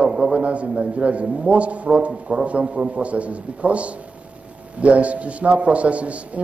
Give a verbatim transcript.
of governance in Nigeria is the most fraught with corruption-prone processes because their institutional processes